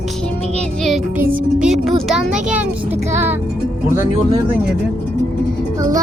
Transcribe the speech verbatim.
Kimi geziyoruz biz? Biz buradan da gelmiştik ha. Buradan yol nereden geliyor? Allah